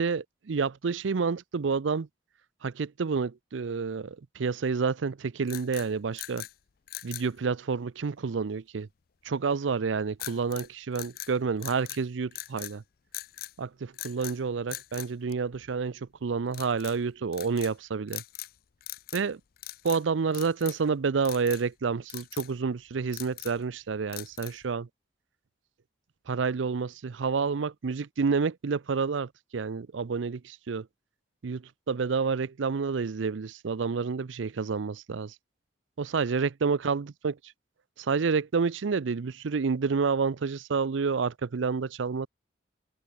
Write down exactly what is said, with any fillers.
de yaptığı şey mantıklı. Bu adam hak etti bunu. Ee, piyasayı zaten tek elinde yani. Başka video platformu kim kullanıyor ki? Çok az var yani. Kullanan kişi ben görmedim. Herkes YouTube hala. Aktif kullanıcı olarak bence dünyada şu an en çok kullanılan hala YouTube, onu yapsa bile. Ve bu adamlar zaten sana bedavaya, reklamsız çok uzun bir süre hizmet vermişler yani. Sen şu an parayla olması, hava almak, müzik dinlemek bile paralı artık yani. Abonelik istiyor. YouTube'da bedava reklamını da izleyebilirsin. Adamların da bir şey kazanması lazım. O sadece reklamı kaldırmak için. Sadece reklam için de değil. Bir sürü indirme avantajı sağlıyor. Arka planda çalma